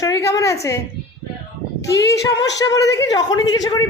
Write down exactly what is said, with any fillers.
শরীর কেমন আছে? কি সমস্যা বলে দেখি, যখনই জিজ্ঞাসা করি